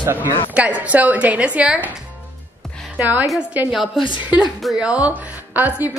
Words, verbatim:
stuff here. Guys, so Dana's here. Now I guess Danielle posted a reel asking for